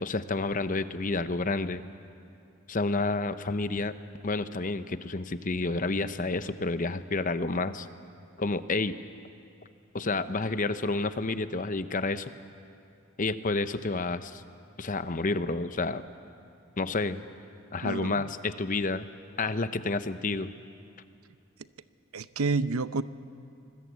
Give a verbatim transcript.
O sea, estamos hablando de tu vida, algo grande. O sea, una familia, bueno, está bien que tú en sentido de la vida sea eso, pero deberías aspirar a algo más. Como, hey, o sea, vas a criar solo una familia, te vas a dedicar a eso, y después de eso te vas, o sea, a morir, bro. O sea, no sé, haz algo Bueno, más, es tu vida, haz la que tenga sentido. es que yo